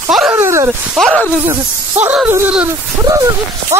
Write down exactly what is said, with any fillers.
अरे अरे अरे अरे अरे अरे अरे अरे अरे